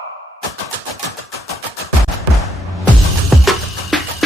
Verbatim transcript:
(no speech)